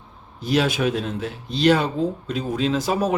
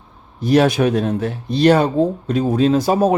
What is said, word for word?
이해하셔야 되는데 이해하고 그리고 우리는 써먹을